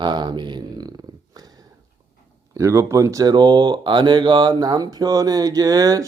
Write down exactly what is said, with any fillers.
아멘. 일곱 번째로 아내가 남편에게